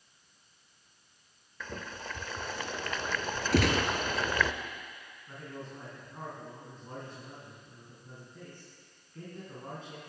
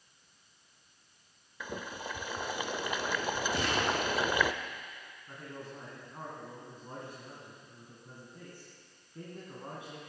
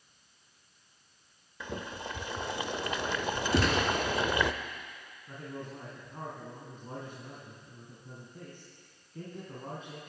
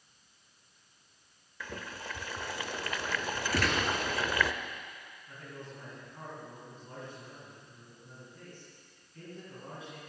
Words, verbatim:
I think the most uh, powerful one is larger than others, you know, because it takes. Can you get a large change